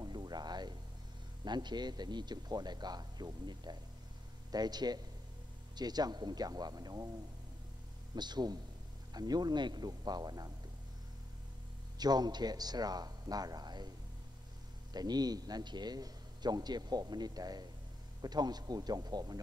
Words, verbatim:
ดูร้ายนั้นเทแต่นี้จึงพอได้กาโยมนิดได้แต่เชเจจังปงจังว่ามันโนมาซุ่มอันยุ่งไงกระดูกเปล่าน้ำจองเทสราหน้าร้ายแต่นี่นั้นเทจองเจพ่อมันนิดได้ก็ท่องสกูจองพ่อมัน